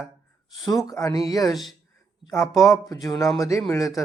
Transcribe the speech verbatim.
सुख आणि यश आपोआप जीवनामध्ये मिळत